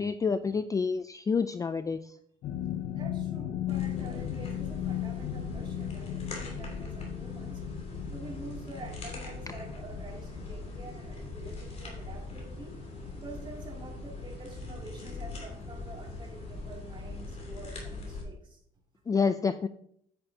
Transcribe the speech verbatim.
Creative ability is huge nowadays. That's true, but uh, here is a fundamental question that we can as humans. Do we lose the randomness that uh, drives creativity and creativity and adaptability? Because then some of the greatest innovations have come from the unpredictable minds, wars, and mistakes. Yes, definitely.